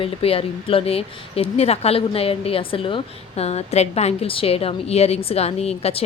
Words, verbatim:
వెళ్ళిపోయారు. ఇంట్లోనే ఎన్ని రకాలుగా ఉన్నాయండి అసలు థ్రెడ్ బ్యాంగిల్స్ చేయడం, ఇయర్ రింగ్స్ కానీ ఇంకా